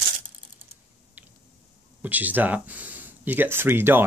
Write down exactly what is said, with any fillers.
which is that, you get three die.